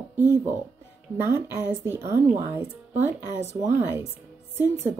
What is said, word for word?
evil, not as the unwise, but as wise, sensible